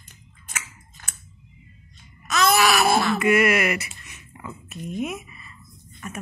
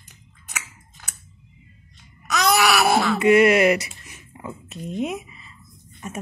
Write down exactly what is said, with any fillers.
Good. Okay.